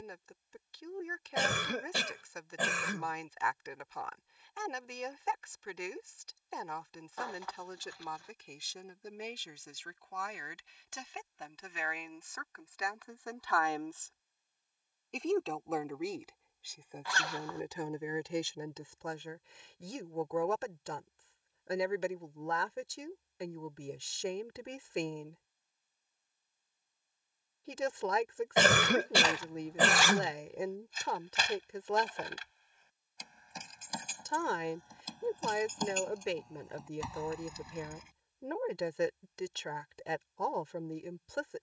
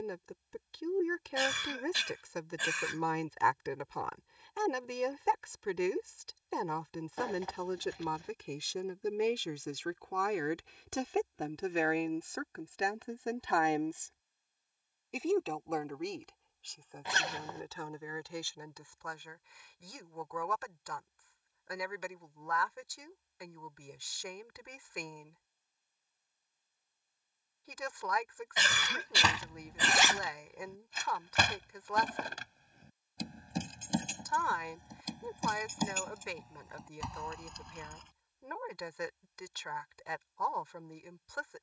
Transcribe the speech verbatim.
of the peculiar characteristics of the different minds acted upon, and of the effects produced, and often some intelligent modification of the measures is required to fit them to varying circumstances and times. "If you don't learn to read," she says to him in a tone of irritation and displeasure, "you will grow up a dunce, and everybody will laugh at you, and you will be ashamed to be seen." He dislikes extremely to leave his play and come to take his lesson. Time implies no abatement of the authority of the parent, nor does it detract at all from the implicit